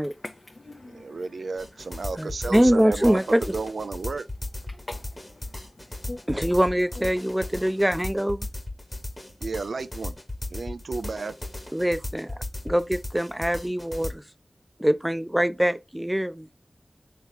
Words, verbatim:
Already had some Alka-Seltzer. That motherfucker don't want to work. Do you want me to tell you what to do? You got a hangover? Yeah, light one. It ain't too bad. Listen, go get them I V waters. They bring you right back. You hear me?